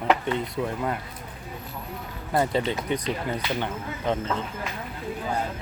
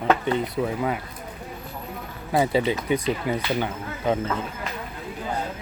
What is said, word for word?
ตีสวยมากน่าจะเด็กที่สุดในสนามตอนนี้